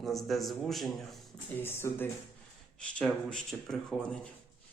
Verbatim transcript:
у нас йде звуження і сюди ще вужче приходить.